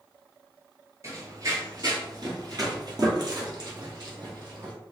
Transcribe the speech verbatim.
(no speech)